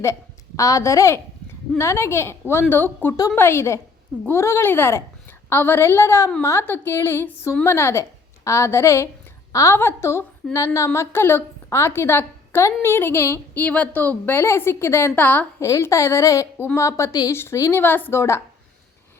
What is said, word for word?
ಇದೆ. ಆದರೆ ನನಗೆ ಒಂದು ಕುಟುಂಬ ಇದೆ, ಗುರುಗಳಿದ್ದಾರೆ. ಅವರೆಲ್ಲರ ಮಾತು ಕೇಳಿ ಸುಮ್ಮನಾದೆ. ಆದರೆ ಆವತ್ತು ನನ್ನ ಮಕ್ಕಳು ಹಾಕಿದ ಕಣ್ಣೀರಿಗೆ ಇವತ್ತು ಬೆಲೆ ಸಿಕ್ಕಿದೆ ಅಂತ ಹೇಳ್ತಾ ಇದ್ದಾರೆ ಉಮಾಪತಿ ಶ್ರೀನಿವಾಸ್ ಗೌಡ.